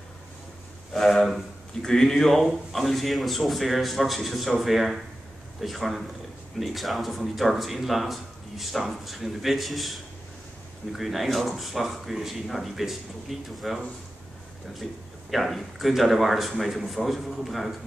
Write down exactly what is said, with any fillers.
Uh, die kun je nu al analyseren met software. Straks is het zover dat je gewoon een, een x-aantal van die targets inlaat. Die staan op verschillende badges. En dan kun je in één oogopslag kun je zien, nou die badge klopt niet of wel. Ja, je kunt daar de waardes van metamorfose voor gebruiken.